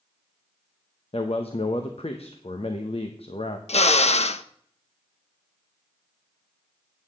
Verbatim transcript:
There was no other priest for many leagues around.